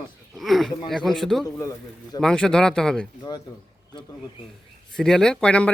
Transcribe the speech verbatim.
এখন শুধু মাংস ধরাতে হবে, সিরিয়ালে কয় নাম্বার?